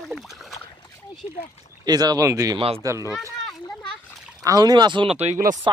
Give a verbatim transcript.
এই জায়গা পর্যন্ত দিবি মাছ দেওয়ার লোক আহুনি মাছ হোক না তো এইগুলো